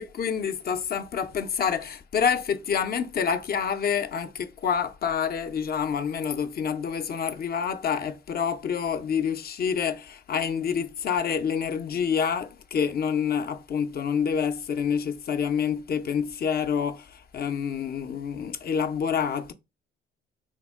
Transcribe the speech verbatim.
E quindi sto sempre a pensare, però effettivamente la chiave anche qua pare, diciamo, almeno do- fino a dove sono arrivata, è proprio di riuscire a indirizzare l'energia che non, appunto, non deve essere necessariamente pensiero ehm, elaborato